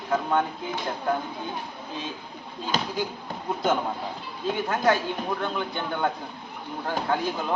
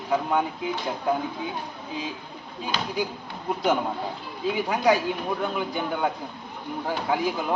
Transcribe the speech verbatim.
కర్మానికి చట్టానికి ఈ ఇది గుర్తు అన్నమాట. ఈ విధంగా ఈ మూడు రంగుల జెండాల కలియికలో